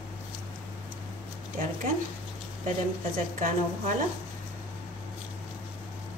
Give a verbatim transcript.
ያርገን በደንብ ከዘጋነው በኋላ